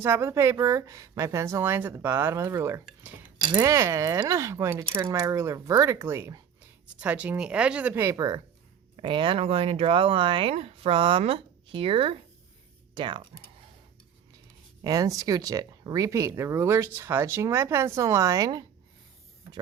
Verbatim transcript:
top of the paper, my pencil line's at the bottom of the ruler. Then I'm going to turn my ruler vertically. It's touching the edge of the paper. And I'm going to draw a line from here down. And scooch it. Repeat, the ruler's touching my pencil line.